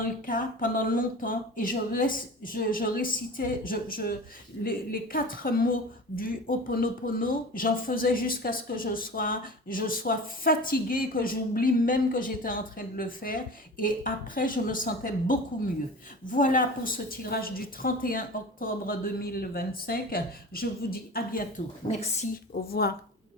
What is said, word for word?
un cas pendant longtemps et je, laisse, je, je récitais je, je, les, les quatre mots du Ho'oponopono, j'en faisais jusqu'à ce que je sois, je sois fatiguée, que j'oublie même que j'étais en train de le faire et après je me sentais beaucoup mieux. Voilà pour ce tirage du trente et un octobre deux mille vingt-cinq. Je vous dis à bientôt. Merci, au revoir.